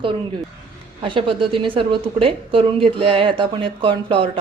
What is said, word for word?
करून घेऊ. अशा पद्धतीने सर्व तुकडे करून घेतले आहेत. आता आपण यात कॉर्नफ्लॉवर